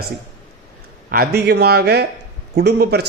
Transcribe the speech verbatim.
அதிகமாக குடும்ப பிரச்சனை